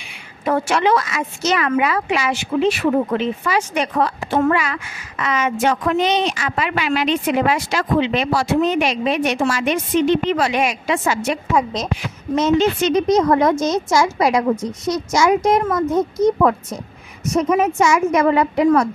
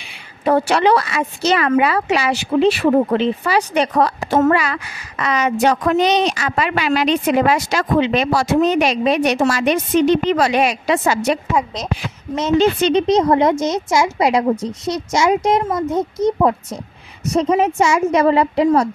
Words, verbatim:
তো চলো আজকে আমরা ক্লাসগুলি শুরু করি। ফার্স্ট দেখো, তোমরা যখনই আপার প্রাইমারি সিলেবাসটা খুলবে প্রথমেই দেখবে যে তোমাদের সিডিপি বলে একটা সাবজেক্ট থাকবে। মেনলি সিডিপি হলো যে চাইল্ড প্যাডাগজি, সেই চাইল্ডের মধ্যে কি পড়ছে, সেখানে চাইল্ড ডেভেলপমেন্টের মধ্যে